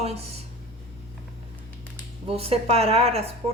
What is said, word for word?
Vou separar as porções.